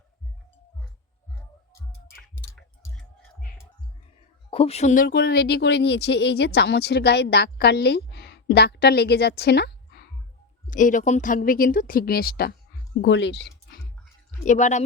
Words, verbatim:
খুব সুন্দর করে রেডি করে নিয়েছে। এই যে চামচের গায়ে দাগ কাটলেই দাগটা লেগে যাচ্ছে না, এই রকম থাকবে কিন্তু থিকনেসটা ঘোলের। এবার আমি